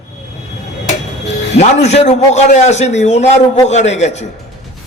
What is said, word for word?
মানুষের উপকারে আসেনি, ওনার উপকারে গেছে।